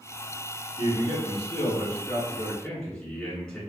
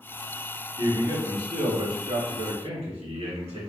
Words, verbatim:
even get to the still, but you got to go to Kankakee and take